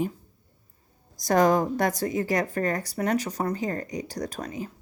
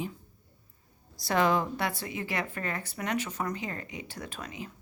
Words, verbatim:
So that's what you get for your exponential form here, eight to the twenty.